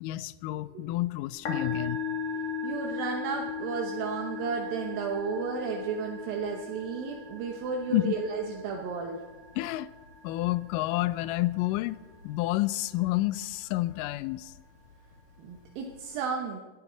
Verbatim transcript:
Yes, bro, don't roast me again. Your run up was longer than the over. Everyone fell asleep before you realized the ball. Oh god, when I bowled, ball swung sometimes. It sung.